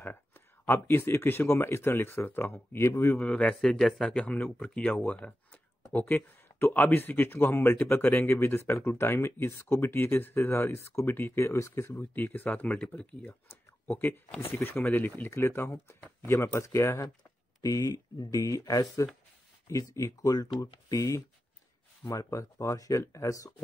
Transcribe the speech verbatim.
है। अब इस इक्वेशन को मैं इस तरह लिख सकता हूँ, ये भी वैसे जैसा कि हमने ऊपर किया हुआ है। ओके, तो अब इस इक्वेशन को हम मल्टीप्लाई करेंगे विद रिस्पेक्ट टू टाइम, इसको भी टी के साथ, इसको भी टी के और इसके भी टी के साथ मल्टीप्लाई किया। ओके, इस इक्वेशन को मैं लिख, लिख लेता हूँ। ये मेरे पास क्या है, T D S is equal to T, हमारे पास पार्शियल एस